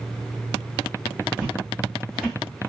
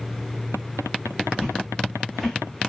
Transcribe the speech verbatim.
(no speech)